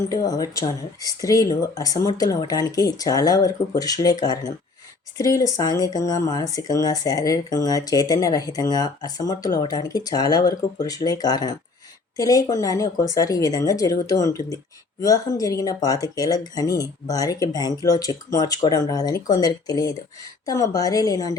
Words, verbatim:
To our channel. స్త్రీలు అసమర్థులు అవటానికి చాలా వరకు పురుషులే కారణం. స్త్రీలు సాంఘికంగా, మానసికంగా, శారీరకంగా చైతన్యరహితంగా అసమర్థులు అవటానికి చాలా వరకు పురుషులే కారణం. తెలియకుండానే ఒక్కోసారి ఈ విధంగా జరుగుతూ ఉంటుంది. వివాహం జరిగిన పాతికేళ్ళకు కానీ భార్యకి బ్యాంకులో చెక్కు మార్చుకోవడం రాదని కొందరికి తెలియదు. తమ భార్యలు ఇలాంటి